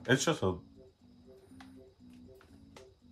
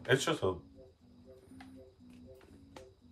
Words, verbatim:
It's just a